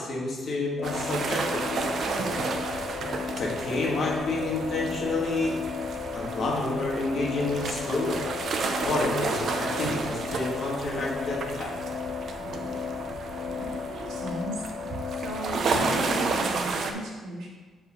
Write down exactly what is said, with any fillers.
Seems to the key might be intentionally unplugging or engaging in school or activities to counteract that.